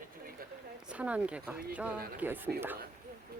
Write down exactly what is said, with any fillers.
산안개가 쫙 끼어 있습니다.